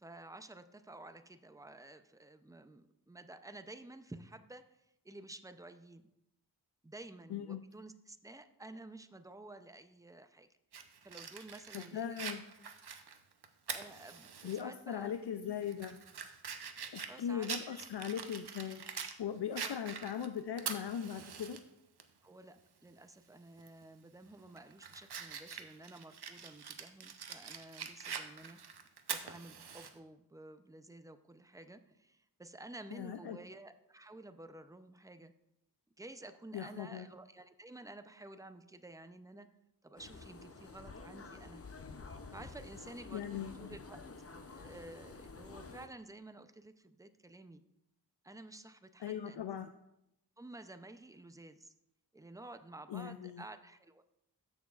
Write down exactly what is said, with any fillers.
فعشرة اتفقوا على كده وع ف م مد أنا دايمًا في الحبّة اللي مش مدعويين، دايمًا إمم. وبدون استثناء أنا مش مدعوة لأي حاجة، فلو دول مثلًا طب ده أنا ب ساعات بيأثّر عليكِ إزاي ده؟ آه احكي لي، ده ساعات مأثّر عليكِ إزاي؟ وبيأثّر على التعامل بتاعِك معاهم بعد كده؟ هو لأ، للأسف أنا ما دام هُم ما قالوش بشكل مباشر إن أنا مرفوضة من تجاههم، فأنا لسه زي ما أنا باتعامل بحُب وب بلذاذة وكل حاجة، بس أنا من ياه! قد جوايا باحاول أبرر لهم حاجة، جايز أكون يا أنا خبر! الغ يعني دايمًا أنا باحاول أعمل كده يعني إن أنا طَب أشوف يمكن في غلط عندي أنا، عارفة الإنسان الودود يعني طول الوقت آآ، اللي هو فعلًا زي ما أنا قُلت لِك في بداية كلامي، أنا مش صاحبة حد أيوه أنتيم، طبعًا. هُم زمايلي اللُذاذ، اللي نقعد مع بعض يعني قعدة حلوة.